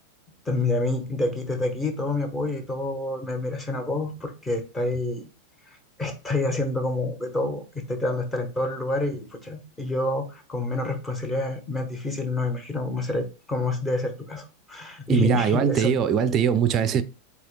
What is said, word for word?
También a mí, de aquí, desde aquí, todo mi apoyo y toda mi admiración a vos, porque estáis, estáis haciendo como de todo, y estáis tratando de estar en todos los lugares, y pucha, y yo con menos responsabilidades, más difícil, no me imagino cómo será, cómo debe ser tu caso. Y Y mira, igual te eso, digo, igual te digo, muchas veces